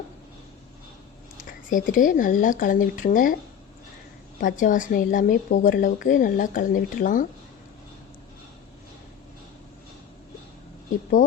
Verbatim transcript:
சேர்த்துட்டு நல்லா கலந்து விட்டுருங்க. பச்சை வாசனை எல்லாமே போகிற அளவுக்கு நல்லா கலந்து விட்டுடலாம். இப்போது